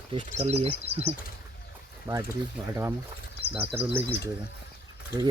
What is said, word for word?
Test કરી લઈએ બાજરી વાઢવામાં દાંતરો લઈ લીધો છે.